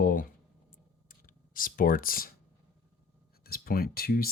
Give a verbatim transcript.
sports at this point. Two